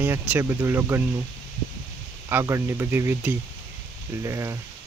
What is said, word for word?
અહીંયા જ છે બધું લગ્નનું આગળની બધી વિધિ એટલે